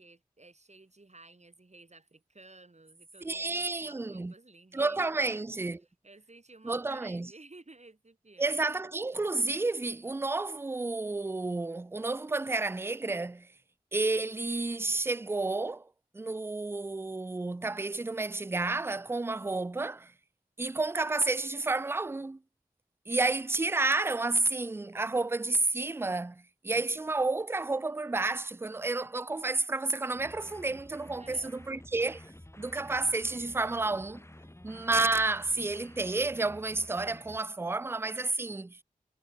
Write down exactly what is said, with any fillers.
porque é cheio de rainhas e reis africanos e tudo. Sim, totalmente. Eu senti uma totalmente. Esse filme. Exatamente. Inclusive, o novo, o novo Pantera Negra, ele chegou no tapete do Met Gala com uma roupa e com um capacete de Fórmula um. E aí tiraram, assim, a roupa de cima e aí tinha uma outra roupa por baixo. Tipo, eu, eu, eu confesso para você que eu não me aprofundei muito no contexto do porquê do capacete de Fórmula um, mas se ele teve alguma história com a Fórmula, mas assim,